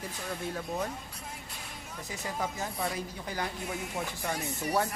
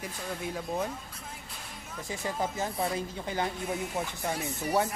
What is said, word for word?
are available. Kasi set up yan para hindi nyo kailangan iwan yung kotse sa amin. So one